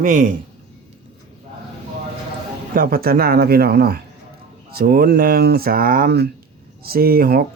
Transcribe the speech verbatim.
มีเราพัฒนานะพี่น้องเนาะศูนย์หนึ่งสามสี่หก